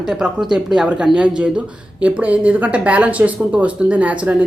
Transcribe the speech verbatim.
అంటే ప్రకృతి ఎప్పుడు ఎవరికి అన్యాయం చేయదు, ఎప్పుడు ఎందుకంటే బ్యాలెన్స్ చేసుకుంటూ వస్తుంది నేచర్ అనేది.